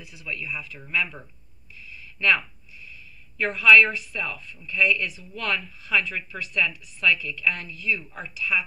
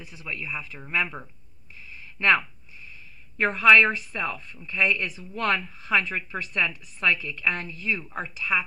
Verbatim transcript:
This is what you have to remember. Now, your higher self, okay, is one hundred percent psychic, and you are tapped